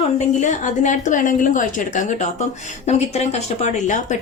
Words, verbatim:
ഉണ്ടെങ്കിൽ അതിനകത്ത് വേണമെങ്കിലും കുഴച്ചെടുക്കാം കേട്ടോ. അപ്പം നമുക്ക് ഇത്രയും കഷ്ടപ്പാടില്ല.